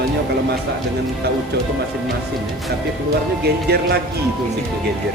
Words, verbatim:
Kalau masak dengan tauco itu masin-masin ya, tapi keluarnya genjer lagi itu, itu genjer.